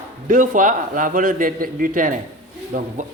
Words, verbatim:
deux fois la valeur des, du terrain. Donc